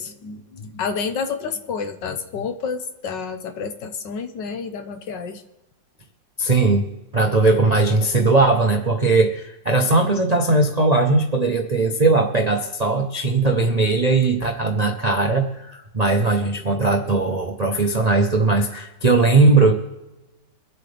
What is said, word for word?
Além das outras coisas, das roupas, das apresentações, né, e da maquiagem. Sim, pra tu ver como a gente se doava, né? Porque era só uma apresentação escolar, a gente poderia ter, sei lá, pegado só tinta vermelha e tacado na cara, mas não, a gente contratou profissionais e tudo mais. Que eu lembro